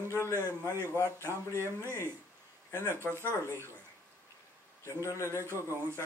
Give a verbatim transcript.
જનરલે મારી વાત સાંભળી એમ નહીં, એને પત્ર લખ્યો. જનરલે લખ્યો કે હું